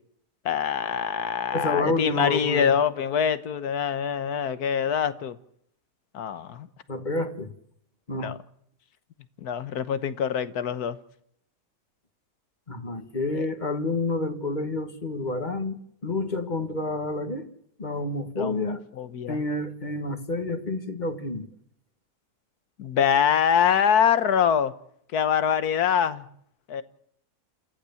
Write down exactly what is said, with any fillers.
Esa Ah, de ti, última, Marí, de bro. doping, güey, tú, de nada, nada, nada, ¿qué das tú? Ah, ¿La pegaste? No. no, no, respuesta incorrecta los dos. Ajá. ¿Qué Eh, alumno del Colegio Zurbarán lucha contra la qué? La La homofobia homofobia. en, el- en la serie física o química? ¡Berro! ¡Qué barbaridad! Eh,